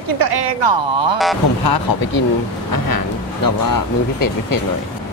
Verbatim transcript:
กินตัวเองเหรอผมพาเขาไปกินอาหารแบบว่ามื้อพิเศษพิเศษหน่อย